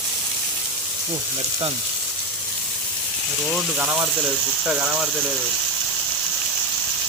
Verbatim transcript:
మెరుస్తాను. Road కనబడతలేదు, గుట్ట కనబడతలేదు.